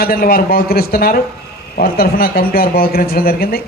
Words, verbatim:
వారు బహుకరిస్తున్నారు. వారి తరఫున కమిటీ వారు బహుకరించడం జరిగింది.